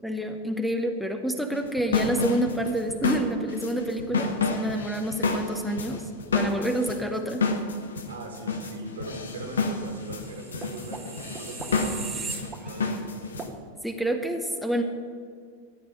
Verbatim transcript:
Salió increíble, pero justo creo que ya la segunda parte de esta, la pel- segunda película, se van a demorar no sé cuántos años para volver a sacar otra. Ah, sí, sí, sí, pero pero no sé cuánto de características. Sí, creo que es, ah, bueno,